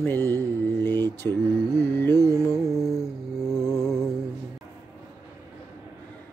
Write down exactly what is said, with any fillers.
മെല്ലെ ചൊല്ലുമോ